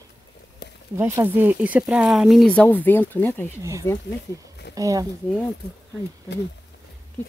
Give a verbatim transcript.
Vai fazer... Isso é pra amenizar o vento, né, Thaís? É. O vento, né, filho? É. O vento. Aí, tá vendo? O que